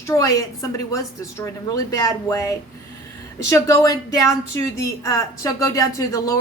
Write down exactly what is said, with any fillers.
destroy it. Somebody was destroyed in a really bad way. She'll go in down to the uh, she'll go down to the lower